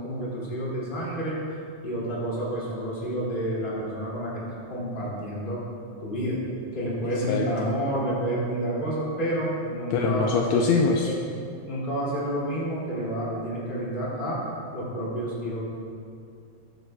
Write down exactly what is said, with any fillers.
como que tus hijos de sangre y otra cosa pues son los hijos de la persona con la que estás compartiendo tu vida, que le puedes brindar Exacto. amor, le puedes brindar cosas, pero nunca Pero va no a son ser, tus hijos. sí, nunca va a ser lo mismo que le, va, le tienes que brindar a los propios hijos tuyos.